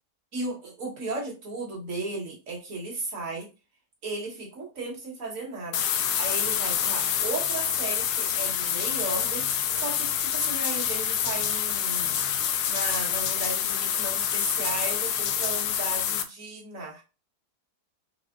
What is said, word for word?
E o, o pior de tudo dele é que ele sai, ele fica um tempo sem fazer nada. Aí ele vai pra outra série que é de Lei e Ordem, só que tipo assim, ao invés de sair na, na unidade de vigilantes especiais, eu fui pra unidade de N A R.